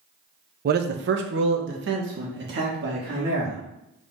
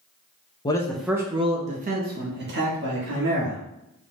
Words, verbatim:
What is the first rule of defense when attacked by a chimera?